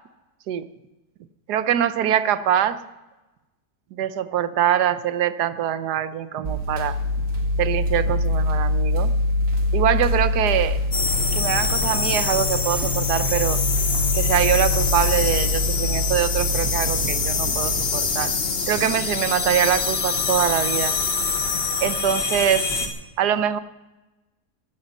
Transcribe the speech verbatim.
Sí, creo que no sería capaz de soportar hacerle tanto daño a alguien como para serle infiel con su mejor amigo. Igual yo creo que que me hagan cosas a mí es algo que puedo soportar, pero que sea yo la culpable de, del sufrimiento de otros creo que es algo que yo no puedo soportar. Creo que me, se me mataría la culpa toda la vida. Entonces, a lo mejor